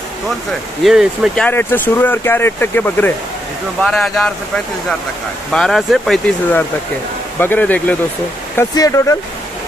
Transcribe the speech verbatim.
कौन से? ये इसमें क्या रेट से शुरू है और क्या रेट तक के बकरे? इसमें बारह हजार से पैंतीस हजार तक का है। बारह से पैंतीस हजार तक के बकरे देख ले दोस्तों। खस्सी है टोटल?